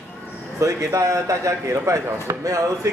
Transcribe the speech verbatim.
所以给大家大家给了半小时，没想到这。